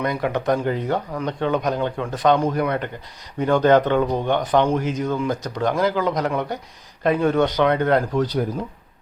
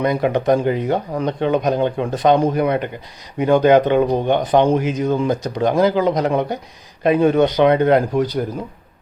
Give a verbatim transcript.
സമയം കണ്ടെത്താൻ കഴിയുക എന്നൊക്കെയുള്ള ഫലങ്ങളൊക്കെ ഉണ്ട്. സാമൂഹികമായിട്ടൊക്കെ വിനോദയാത്രകൾ പോവുക, സാമൂഹിക ജീവിതം മെച്ചപ്പെടുക, അങ്ങനെയൊക്കെയുള്ള ഫലങ്ങളൊക്കെ കഴിഞ്ഞ ഒരു വർഷമായിട്ട് ഇവർ അനുഭവിച്ചു വരുന്നു.